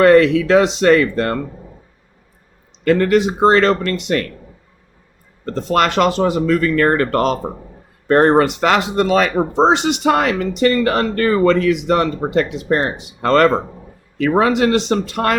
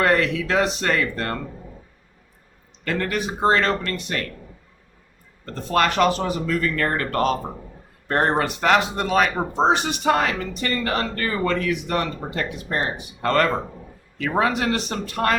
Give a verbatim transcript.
Anyway, he does save them, and it is a great opening scene. But The Flash also has a moving narrative to offer. Barry runs faster than light, reverses time, intending to undo what he has done to protect his parents. However, he runs into some time